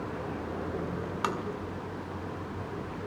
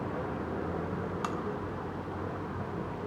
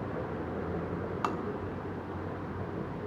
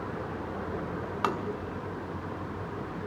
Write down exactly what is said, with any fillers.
(no speech)